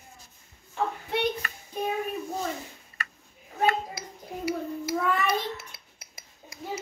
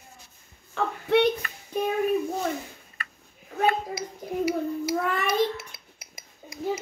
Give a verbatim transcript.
A big scary one. Right there's a scary one. Right.